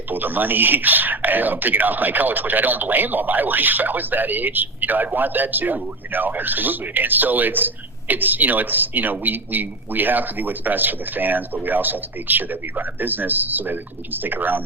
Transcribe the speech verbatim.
people the money and yeah. taking off my coach, which I don't blame them. I wish I was that age, you know, I'd want that too, yeah. you know, absolutely. And so it's, it's, you know, it's, you know, we, we, we have to do what's best for the fans, but we also have to make sure that we run a business so that we can stick around